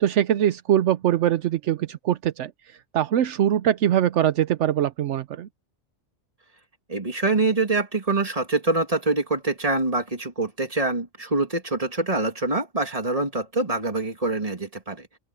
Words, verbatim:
তো সেক্ষেত্রে স্কুল বা পরিবারে যদি কেউ কিছু করতে চায়, তাহলে শুরুটা কিভাবে করা যেতে পারে বলে আপনি মনে করেন? এ বিষয় নিয়ে যদি আপনি কোনো সচেতনতা তৈরি করতে চান বা কিছু করতে চান, শুরুতে ছোট ছোট আলোচনা বা সাধারণ তথ্য ভাগাভাগি করে নেওয়া যেতে পারে।